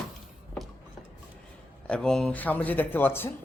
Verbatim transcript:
এবং সামনে যে দেখতে পাচ্ছেন